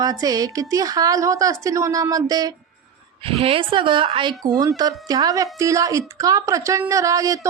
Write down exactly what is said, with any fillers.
चे किती हाल होत असतील उन्हामध्ये. हे सगळं ऐकून तर त्या व्यक्तीला इतका प्रचंड राग येतो